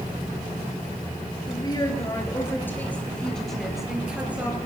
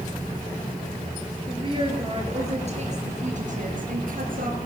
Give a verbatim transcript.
The rear guard overtakes the fugitives and cuts off